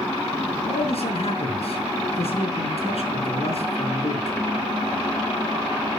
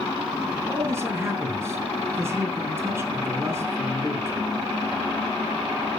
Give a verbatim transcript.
All this happens because he had been touched with the lust for nobility.